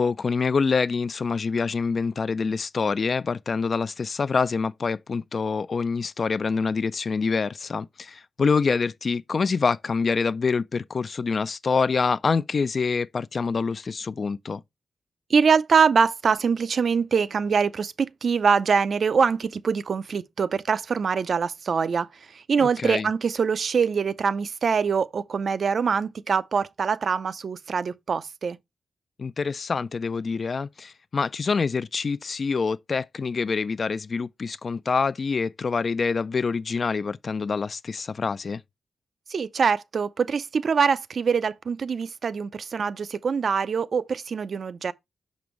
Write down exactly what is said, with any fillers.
Con i miei colleghi, insomma, ci piace inventare delle storie partendo dalla stessa frase, ma poi appunto ogni storia prende una direzione diversa. Volevo chiederti come si fa a cambiare davvero il percorso di una storia, anche se partiamo dallo stesso punto? In realtà basta semplicemente cambiare prospettiva, genere o anche tipo di conflitto per trasformare già la storia. Inoltre, Ok, anche solo scegliere tra misterio o commedia romantica porta la trama su strade opposte. interessante devo dire, eh? Ma ci sono esercizi o tecniche per evitare sviluppi scontati e trovare idee davvero originali partendo dalla stessa frase? Sì, certo, potresti provare a scrivere dal punto di vista di un personaggio secondario o persino di un oggetto.